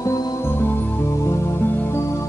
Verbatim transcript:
(no speech)